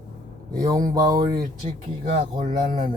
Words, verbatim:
용바울이 찍기가 곤란하네.